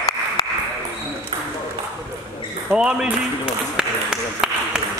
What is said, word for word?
Au revoir, Mégie.